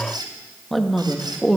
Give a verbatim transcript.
My mother, poor